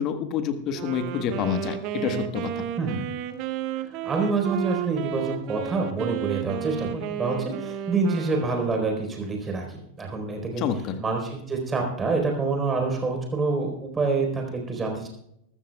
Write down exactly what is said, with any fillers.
উপযুক্ত সময় খুঁজে পাওয়া যায়। এটা সত্য কথা। হুম। আমি মাঝে, মাঝে আসলে ইতিবাচক কথা মনে করিয়ে দেওয়ার চেষ্টা করি বা হচ্ছে দিন শেষে ভালো লাগার কিছু লিখে রাখি। এখন এতে কি চমৎকার! মানসিক যে চাপটা এটা কমানোর আরো সহজ কোনো উপায় থাকলে একটু জানতে চাই।